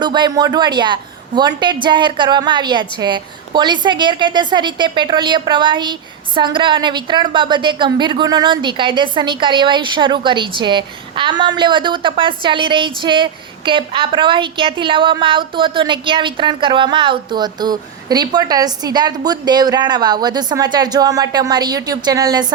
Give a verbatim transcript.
Dubai Modhwadia wanted જાહેર કરવામાં આવ્યા છે. પોલીસે ગેરકાયદેસર રીતે પેટ્રોલિયમ પ્રવાહી સંગ્રહ અને વિતરણ બાબતે ગંભીર ગુનો નોંધી કાયદેસરની કાર્યવાહી શરૂ કરી છે. આ મામલે વધુ તપાસ ચાલી રહી છે કે આ પ્રવાહી ક્યાંથી લાવવામાં આવતું હતું અને ક્યાં વિતરણ કરવામાં આવતું હતું. રિપોર્ટર સિદ્ધાર્થ બુદ્ધદેવ રાણાવાવ. વધુ સમાચાર જોવા માટે અમારી યુટ્યુબ ચેનલને